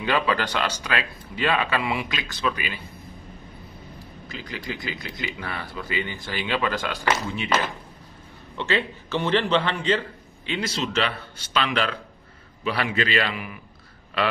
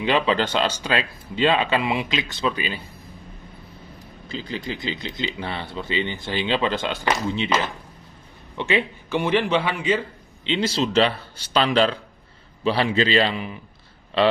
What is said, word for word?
Sehingga pada saat strike dia akan mengklik seperti ini. Klik klik klik klik klik klik. Nah, seperti ini. Sehingga pada saat strike bunyi dia. Oke, kemudian bahan gear ini sudah standar bahan gear yang uh,